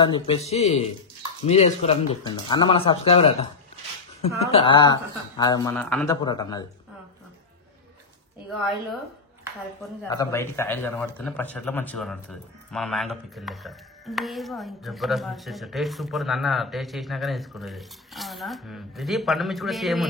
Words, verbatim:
అని చెప్పేసి మీరు వేసుకోరని చెప్పిండు అన్న. మన సబ్స్క్రైబర్ అట, మన అనంతపురం అట అన్నది. అట్లా బయటికి ఆయిల్ కనబడుతుంది, పచ్చడిలో మంచిగా కనబడుతుంది. మన మ్యాంగో పికిల్ లెక్క జబర్దస్త్ టేస్ట్ సూపర్. అన్న టేస్ట్ చేసినాకనే వేసుకునేది. ఇది పండు మిర్చి కూడా సేమ్